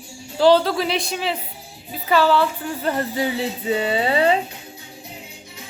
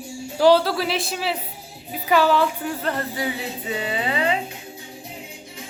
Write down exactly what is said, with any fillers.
Doğdu güneşimiz. Biz kahvaltımızı hazırladık.